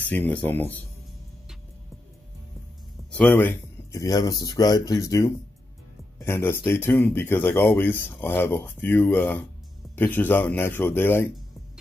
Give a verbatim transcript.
seamless almost. So anyway, if you haven't subscribed, please do. And uh, stay tuned, because like always, I'll have a few uh, pictures out in natural daylight.